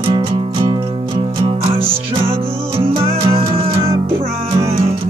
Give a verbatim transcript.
I struggled my pride.